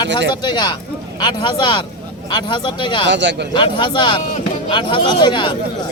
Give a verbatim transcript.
আট হাজার টাকা আট হাজার আট হাজার টাকা আট হাজার আট হাজার টাকা